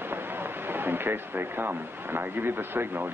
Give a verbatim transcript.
in case they come. And I give you the signal.